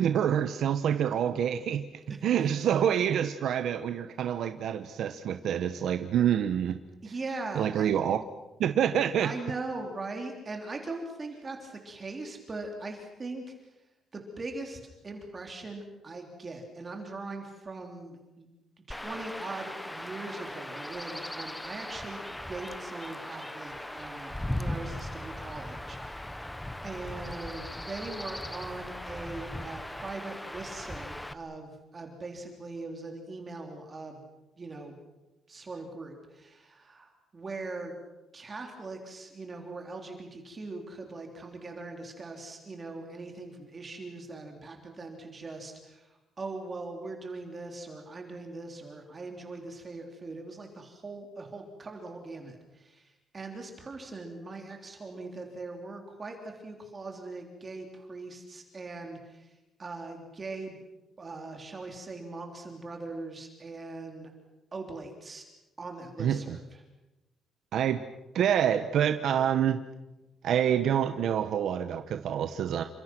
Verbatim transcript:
It sounds like they're all gay. Just the way you describe it when you're kind of like that obsessed with it. It's like, hmm. Yeah. Like, are you all? I know, right? And I don't think that's the case, but I think the biggest impression I get, and I'm drawing from twenty odd years ago, when um, I actually dated someone out like, um, when I was still in college. And they were on a uh, private listserv of uh, basically, it was an email, uh, you know, sort of group where Catholics, you know, who were L G B T Q could like come together and discuss, you know, anything from issues that impacted them to just, oh, well, we're doing this, or I'm doing this, or I enjoy this favorite food. It was like the whole, the whole, covered the whole gamut. And this person, my ex, told me that there were quite a few closeted gay priests and uh, gay, uh, shall we say, monks and brothers and oblates on that listserv. I bet, but um, I don't know a whole lot about Catholicism.